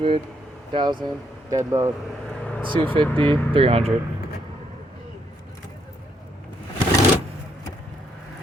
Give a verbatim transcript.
one thousand, deadlift, two fifty, three hundred.